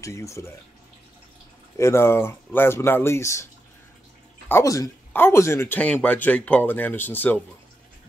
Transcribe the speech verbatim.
to you for that. And uh, last but not least, I was in, I was entertained by Jake Paul and Anderson Silva.